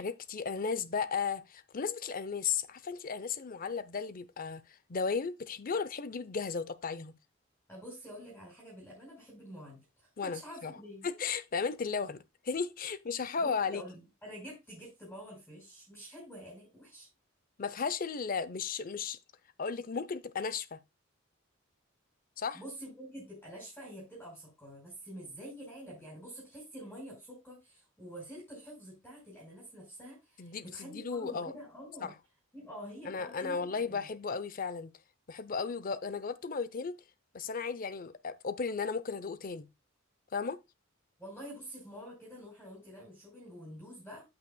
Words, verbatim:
حاجات كتير، اناناس بقى. بمناسبة الاناناس، عارفة انت الاناناس المعلب ده اللي بيبقى دوايب، بتحبيه ولا بتحبي تجيبي الجاهزة وتقطعيها؟ بصي اقول لك على حاجه بالامانه، بحب المعلب. مش وانا عارفه بصراحة ليه. بأمانة الله وانا يعني مش هحاول بصي عليكي. اقول انا جبت جبت بابا الفيش مش حلوه يعني، وحش. ما فيهاش ال مش مش اقول لك ممكن تبقى ناشفة، صح؟ بصي ممكن تبقى ناشفه، هي بتبقى مسكره بس مش زي العنب يعني. بصي تحسي الميه بسكر، ووسيله الحفظ بتاعت الاناناس نفسها بتدي بتخلي بتديله طعمه كده اه. اه. صح. يبقى هي انا اه انا كل والله حاجه. بحبه قوي فعلا. بحبه قوي وجو... انا جربته مرتين، بس انا عادي يعني اوبن ان انا ممكن ادوقه تاني، فاهمه؟ والله بصي في مره كده نروح انا وانت نعمل شوبينج وندوس بقى.